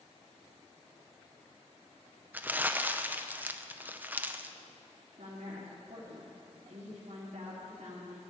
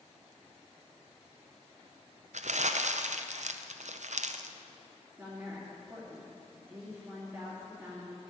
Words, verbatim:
From there, fourteen, eighty, twenty thousand pounds.